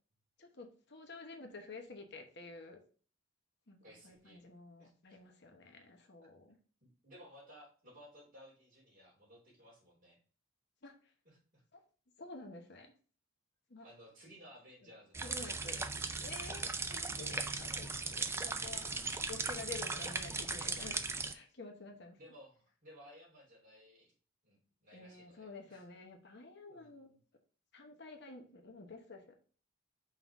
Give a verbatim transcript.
ちょっと登場人物増えすぎてっていう、なんかそういう感じもありますよね。そう。でもまた、ロバート・ダウニー・ジュニア戻ってきますもんね。あ、そうなんですね。ああの、次のアベンジャーズの、次のやつ。えー、どっちが出るのか見ないといけない気持ちになっちゃいます。でも、でもアイアンマンじゃない、うんないらしいのそうで。ですよね。やっぱアイアンマン単体がもうベストですよ。